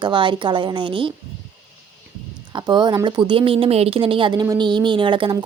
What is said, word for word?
ഒക്കെ വാരി കളയണം ഇനി. അപ്പോൾ നമ്മൾ പുതിയ മീനിനെ മേടിക്കുന്നുണ്ടെങ്കിൽ അതിന് മുന്നേ ഈ മീനുകളൊക്കെ നമുക്ക്